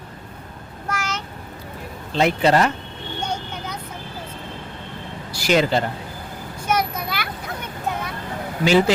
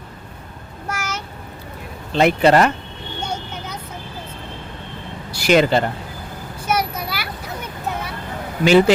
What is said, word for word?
Bye. Like करा, like करा, subscribe share करा, शेअर करा, कमेंट करा. मिळते.